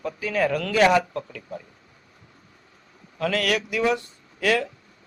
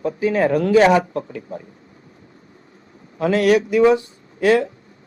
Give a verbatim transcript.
પતિને રંગે હાથ પકડી પાડ્યો અને એક દિવસ એ